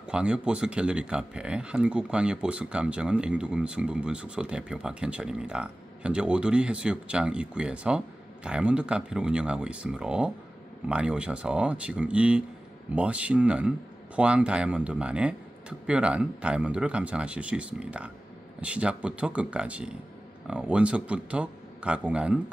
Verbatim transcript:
광역보수 갤러리 카페 한국광역보수감정은 앵두금 승분분숙소 대표 박현철입니다. 현재 오도리 해수욕장 입구에서 다이아몬드 카페를 운영하고 있으므로 많이 오셔서 지금 이 멋있는 포항 다이아몬드만의 특별한 다이아몬드를 감상하실 수 있습니다. 시작부터 끝까지 원석부터 가공한